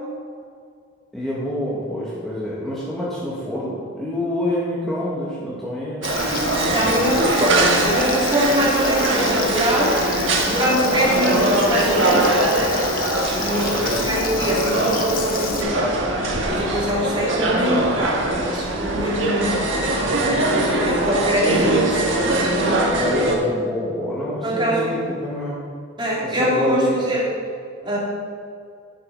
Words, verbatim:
E é bom, pois, pois é. Mas tu metes no forno e o é em micro-ondas, não estou em erro. Não, no forno, no forno mais ou menos industrial, durante dez minutos mais ou menos. E sai o dia, e depois é uns dez minutos rápidos. Não, não, não, não. É, eu gosto de fazer.